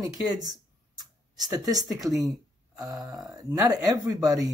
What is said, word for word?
kids, statistically, uh, not everybody